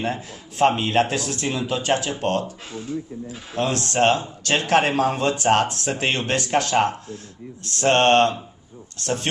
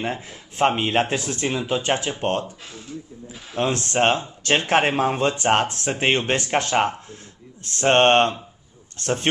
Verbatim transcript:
familia, te susțin în tot ceea ce pot, însă cel care m-a învățat să te iubesc așa, să, să fiu